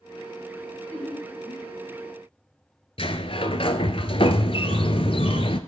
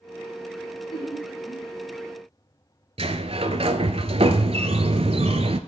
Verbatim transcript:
(no speech)